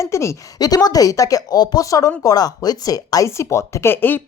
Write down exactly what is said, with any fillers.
তিনি ইতিমধ্যেই তাকে অপসারণ করা হয়েছে আইসি পদ থেকে। এই